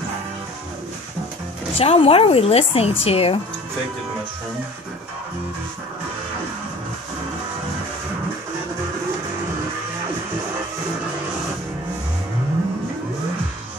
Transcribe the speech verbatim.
John, what are we listening to? Infected Mushroom.